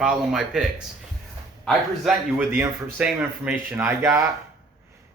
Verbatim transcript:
follow my picks. I present you with the inf- same information I got